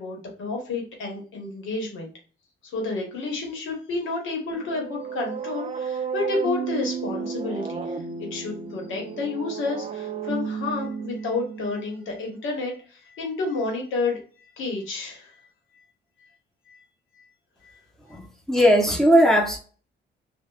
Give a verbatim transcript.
about the profit and engagement. So the regulation should be not able to about control but about the responsibility. It should protect the users from harm without turning the internet into monitored cage. Yes, you are abs-